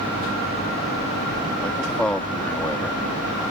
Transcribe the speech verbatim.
Like a twelve, however.